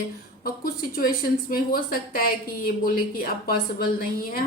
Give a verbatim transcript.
और कुछ सिचुएशंस में हो सकता है कि ये बोले कि अब पॉसिबल नहीं है,